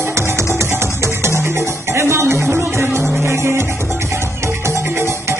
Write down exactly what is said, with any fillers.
ẹ máa mú kúrò kẹ máa mú gẹ́gẹ́.